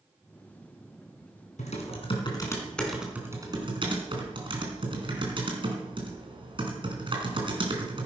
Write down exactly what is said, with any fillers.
(no speech)